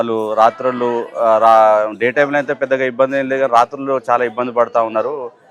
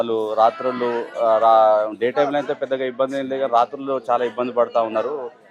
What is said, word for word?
వాళ్ళు రాత్రులు డే టైంలో అయితే పెద్దగా ఇబ్బంది ఏం లేదు, రాత్రులు చాలా ఇబ్బంది పడుతూ ఉన్నారు.